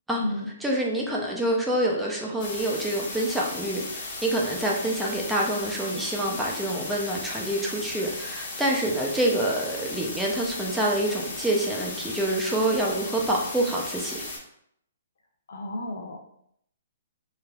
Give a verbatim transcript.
啊，就是你可能就是说有的时候你有这种分享欲，你可能在分享给大众的时候，你希望把这种温暖传递出去。但是呢，这个里面它存在了一种界限问题，就是说要如何保护好自己。哦。